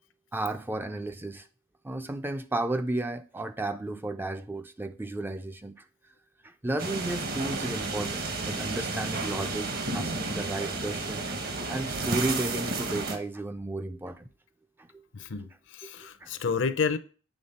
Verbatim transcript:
R for analysis, uh, sometimes Power B I or Tableau for dashboards like visualizations. Learning these tools is important, but understanding logic, asking the right questions, and storytelling through data is even more important. Storytell